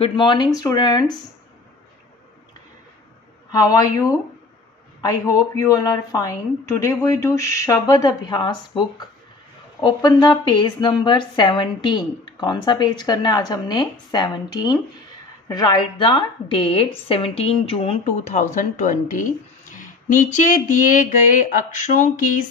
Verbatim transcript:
Good morning, students. How are you? I hope you all are fine. Today we do Shabad Abhyas book. Open the page number seventeen. कौन सा page करना है आज हमने? seventeen. Write the date seventeen June two thousand twenty. नीचे दिए गए अक्षरों की